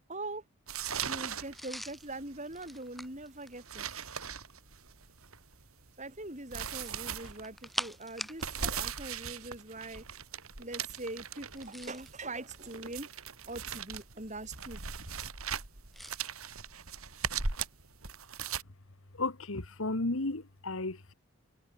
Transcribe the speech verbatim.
Oh, they will get it, get it, and if not, they will never get it. So I think these are some of the reasons why people, uh, these are some of the reasons why, let's say, people do fight to win or to be understood. Okay, for me, I